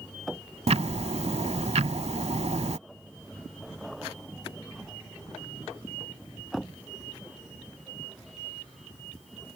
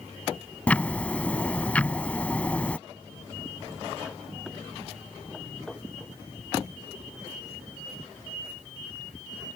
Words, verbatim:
(no speech)